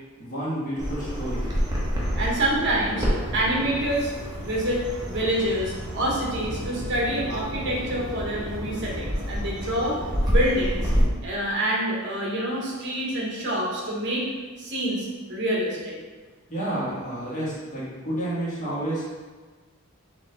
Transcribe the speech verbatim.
one beautiful story. And sometimes animators visit villages or cities to study architecture for their movie settings, and they draw buildings uh, and uh, you know streets and shops to make scenes realistic. Yeah, uh, yes, like good animation always